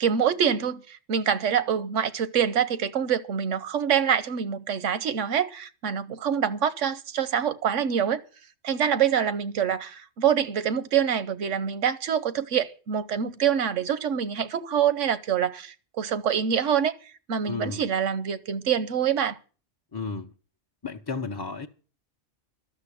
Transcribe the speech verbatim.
kiếm mỗi tiền thôi. Mình cảm thấy là, ừ, ngoại trừ tiền ra thì cái công việc của mình nó không đem lại cho mình một cái giá trị nào hết, mà nó cũng không đóng góp cho cho xã hội quá là nhiều ấy. Thành ra là bây giờ là mình, kiểu là, vô định với cái mục tiêu này, bởi vì là mình đang chưa có thực hiện một cái mục tiêu nào để giúp cho mình hạnh phúc hơn, hay là, kiểu là, cuộc sống có ý nghĩa hơn ấy, mà mình vẫn chỉ Ừm, là làm việc kiếm tiền thôi ấy bạn. ừm. Bạn cho mình hỏi